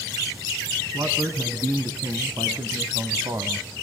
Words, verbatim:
Watford has been the king by British on the farm.